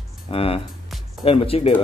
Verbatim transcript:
à, đây là một chiếc đều